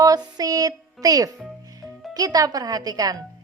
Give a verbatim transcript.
positif. Kita perhatikan